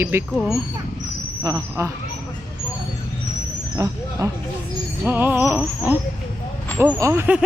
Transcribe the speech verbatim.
Baby ko. Ah, ah. Ah, ah. Oh, oh, oh, oh. Oh, oh.